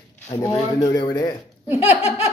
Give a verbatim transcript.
I never oh. even knew they were there.